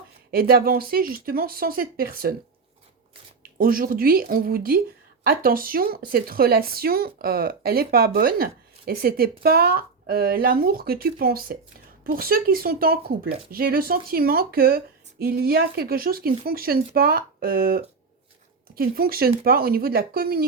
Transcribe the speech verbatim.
et d'avancer justement sans cette personne. Aujourd'hui, on vous dit, attention, cette relation, euh, elle n'est pas bonne et ce n'était pas euh, l'amour que tu pensais. Pour ceux qui sont en couple, j'ai le sentiment qu'il y a quelque chose qui ne fonctionne pas, euh, qui ne fonctionne pas au niveau de la communication.